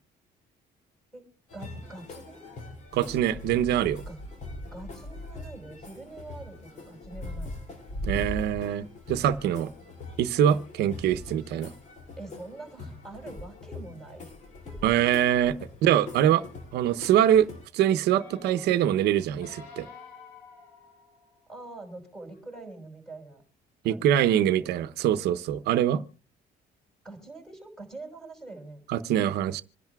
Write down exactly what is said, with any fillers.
ガガガチね、全然あるよ。ガガチネはないよね。昼寝はあるけどガチネはない。えー、じゃあさっきの椅子は研究室みたいな。え、そんなのあるわけもない。えー、じゃああれはあの座る、普通に座った体勢でも寝れるじゃん、椅子って。ああ、あのこうリクライニングみたいなリクライニングみたいな。そうそうそう。あれはガチネでしょ？ガチネの話だよね。ガチねの話。